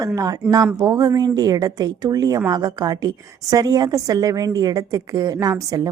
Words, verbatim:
அதனால் நாம் போக வேண்டிய இடத்தை துல்லியமாக காட்டி சரியாக செல்ல வேண்டிய இடத்துக்கு நாம் செல்ல